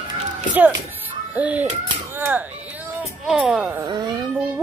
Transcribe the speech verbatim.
这呃呃不。